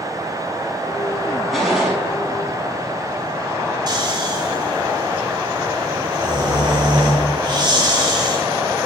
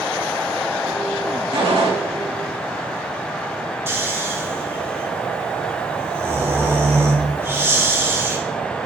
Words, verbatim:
(no speech)